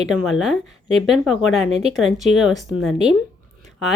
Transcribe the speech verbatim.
వేయటం వల్ల రిబ్బన్ పకోడా అనేది క్రంచీగా వస్తుందండి.